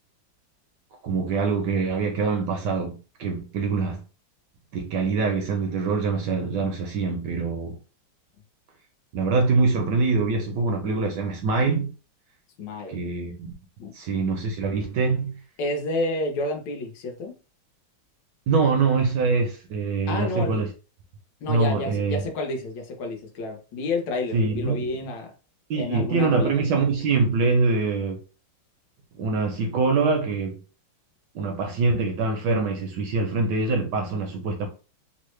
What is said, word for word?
como que algo que había quedado en el pasado, que películas de calidad que sean de terror ya no se, ya no se hacían, pero la verdad estoy muy sorprendido. Vi hace poco una película que se llama Smile, Smile. que sí, no sé si la viste. Es de Jordan Peele, ¿cierto? No, no, esa es, eh, Ah, no sé no, cuál es. no, ya, No, ya, sé- ya sé eh, cuál dices, ya sé cuál dices, claro. Vi el tráiler, vi, lo sí, vi en, la- en y, y tiene alguna una premisa muy plataforma. simple, es de una psicóloga que una paciente que estaba enferma y se suicida al frente de ella, le pasa una supuesta